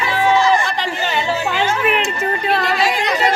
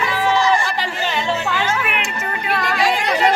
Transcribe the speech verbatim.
पता नहीं है